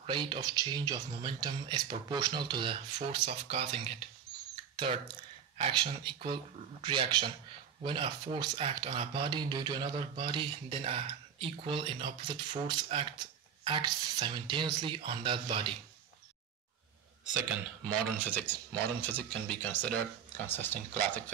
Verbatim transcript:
rate of change of momentum is proportional to the force of causing it. Third, action equal reaction. When a force acts on a body due to another body, then an equal and opposite force act, acts simultaneously on that body. Second, modern physics. Modern physics can be considered consisting classic